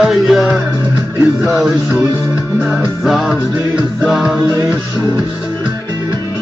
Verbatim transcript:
Я і залишусь, назавжди залишусь.